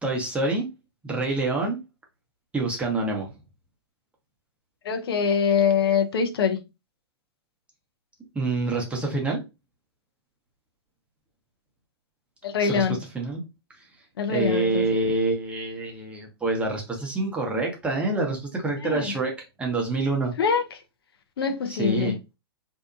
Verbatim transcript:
Toy Story, Rey León y Buscando a Nemo. Creo que Toy Story. Mm, ¿Respuesta final? El Rey ¿Su León. respuesta final? El Rey León, entonces. Eh, pues la respuesta es incorrecta, ¿eh? La respuesta correcta era Shrek en dos mil uno. ¿Shrek? No es posible. Sí.